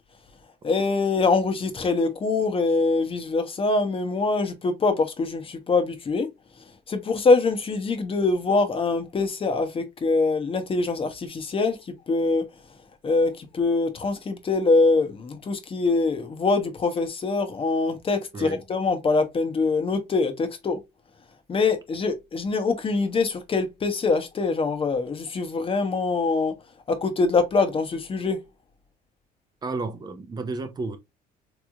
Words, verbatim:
et enregistrer les cours et vice-versa, mais moi je peux pas parce que je ne me suis pas habitué. C'est pour ça que je me suis dit que de voir un P C avec euh, l'intelligence artificielle qui peut, euh, qui peut transcripter le- tout ce qui est voix du professeur en texte Oui. directement, pas la peine de noter texto. Mais j'ai- je n'ai aucune idée sur quel P C acheter, genre euh, je suis vraiment à côté de la plaque dans ce sujet. Alors, euh, bah déjà pour